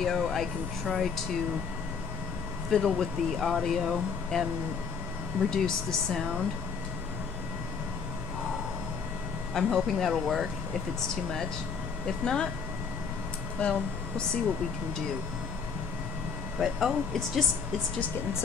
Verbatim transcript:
I can try to fiddle with the audio and reduce the sound. I'm hoping that'll work if it's too much. If not, well, we'll see what we can do. But oh, it's just it's just getting